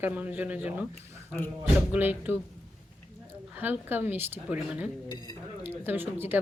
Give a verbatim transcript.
মানুষজনের জন্য সবগুলো একটু হালকা মিষ্টি পরিমাণে, তবে সবজিটা